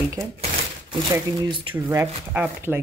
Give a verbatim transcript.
blanket, which I can use to wrap up like